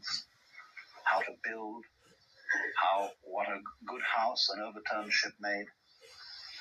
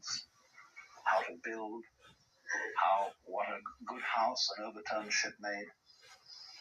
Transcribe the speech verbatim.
how to build, how what a good house an overturned ship made.